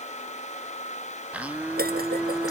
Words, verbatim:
(no speech)